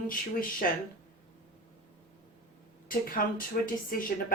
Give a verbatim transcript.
intuition to come to a decision about